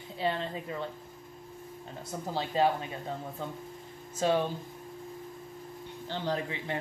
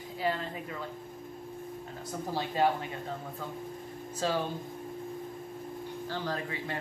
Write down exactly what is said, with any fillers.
and I think they were like, I don't know, something like that when I got done with them. So I'm not a great man.